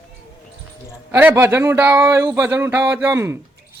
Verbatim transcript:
અરે ભજન ઉઠાવો, એવું ભજન ઉઠાવો તો આમ